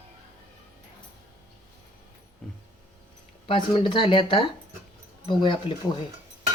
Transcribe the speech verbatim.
पाच मिनिट झाले, आता बघूया आपले पोहे.